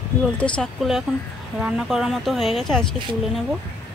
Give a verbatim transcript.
বলতে শাকগুলো এখন রান্না করার মতো হয়ে গেছে, আজকে তুলে নেব।